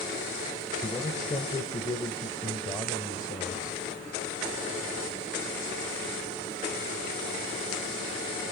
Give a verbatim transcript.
To what extent is the difference between God and themselves?